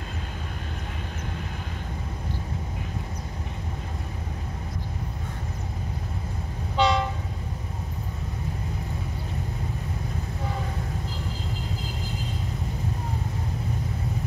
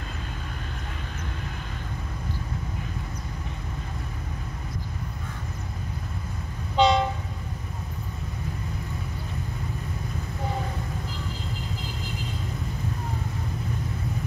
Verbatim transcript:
(no speech)